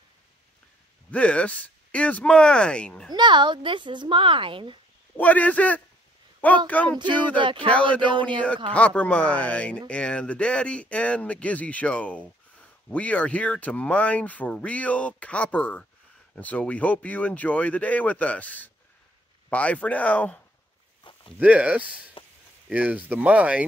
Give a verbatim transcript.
This is mine. No, this is mine. What is it? Welcome, Welcome to, to the, the Caledonia, Caledonia Copper Mine, Mine and the Daddy and McGizzy Show. We are here to mine for real copper, and so we hope you enjoy the day with us. Bye for now. This is the mine